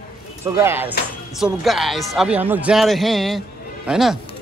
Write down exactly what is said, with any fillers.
so guys so guys अभी हम लोग जा रहे हैं है ना